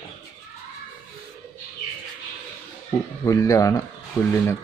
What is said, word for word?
പുല്ലാണ്. പുല്ലിന്